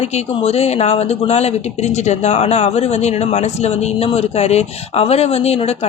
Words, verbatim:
கேட்கும்போது நான் வந்து குணாலை விட்டு பிரிஞ்சுட்டு இருந்தேன், ஆனால் அவர் வந்து என்னோட மனசில் வந்து இன்னமும் இருக்கார், அவரை வந்து என்னோட